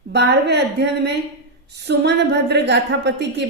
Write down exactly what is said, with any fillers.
बारहवें अध्याय में सुमन भद्र गाथापति के